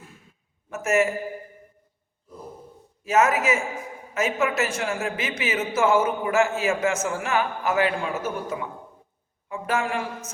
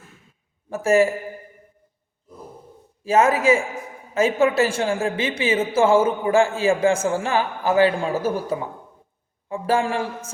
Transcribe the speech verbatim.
ಮತ್ತು ಯಾರಿಗೆ hyper tension ಅಂದರೆ ಬಿ ಪಿ ಇರುತ್ತೋ ಅವರು ಕೂಡ ಈ ಅಭ್ಯಾಸವನ್ನು ಅವಾಯ್ಡ್ ಮಾಡೋದು ಉತ್ತಮ. ಅಬ್ಡಾಮಿನಲ್